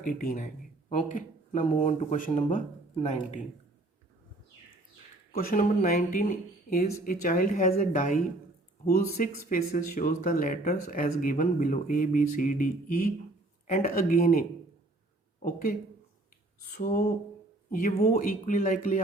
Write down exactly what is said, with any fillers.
Eighteen आएंगे। Okay, now move on to question number nineteen. Question number nineteen is a child has a die whose six faces shows the letters as given below A, B, C, D, E and again A. Okay, so ये वो equally likely